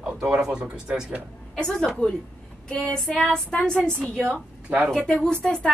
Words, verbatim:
autógrafos, lo que ustedes quieran. Eso es lo cool, que seas tan sencillo, claro, que te gusta estar